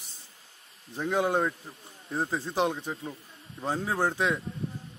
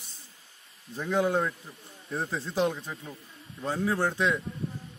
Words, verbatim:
జంగాలలో ఏదైతే సీతాఫలక చెట్లు ఇవన్నీ పెడితే